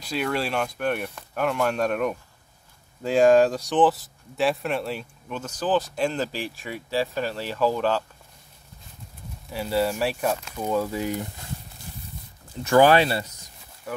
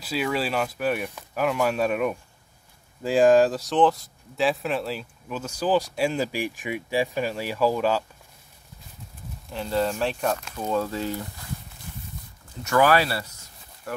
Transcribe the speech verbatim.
Actually a really nice burger. I don't mind that at all. The uh, the sauce definitely, well the sauce and the beetroot definitely hold up and uh, make up for the dryness